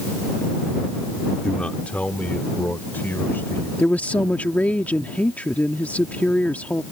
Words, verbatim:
Do not tell me it brought tears to you. There was so much rage and hatred in his superior's whole